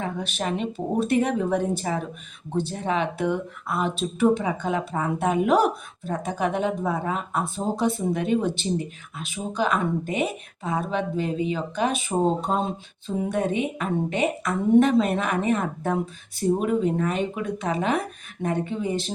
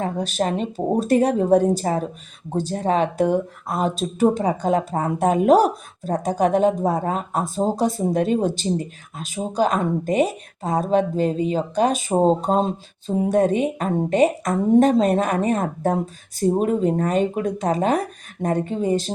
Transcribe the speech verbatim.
రహస్యాన్ని పూర్తిగా వివరించారు. గుజరాత్, ఆ చుట్టుప్రక్కల ప్రాంతాల్లో వ్రతకథల ద్వారా అశోక సుందరి వచ్చింది. అశోక అంటే పార్వతీదేవి యొక్క శోకం, సుందరి అంటే అందమైన అని అర్థం. శివుడు వినాయకుడి తల నరికి వేసిన